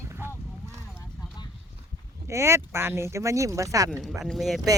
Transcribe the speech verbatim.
เด็ดป่านนี้จะมายิ้มบ่สั่นป่านนี้ไม่ใช่แป้